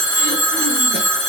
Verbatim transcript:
(no speech)